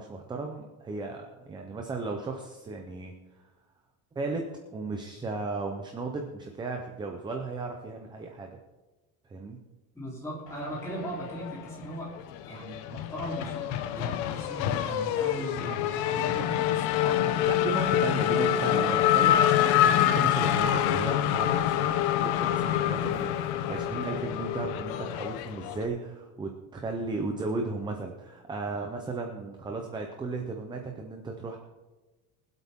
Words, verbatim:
مش محترم، هي يعني مثلا لو شخص يعني ثالث ومش ومش ناضج، مش هتلاقيه يعرف يتجوز ولا هيعرف يعمل اي حاجه. فاهمني؟ بالظبط، انا بتكلم اه بتكلم في الكيس ان هو يعني محترم ومثقف، يعني بس هو يعني فاهم ازاي بس لا، في ناس بتعمل كده فعلا. انا بتكلم في الناس اللي بتقدر تتعرف وتمسك واحد ب عشرين ألف جنيه، تعرف ان انت تحوشهم ازاي وتخلي وتزودهم مثلا. آه مثلا خلاص بقت كل اهتماماتك ان انت تروح